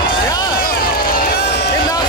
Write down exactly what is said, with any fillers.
Ja!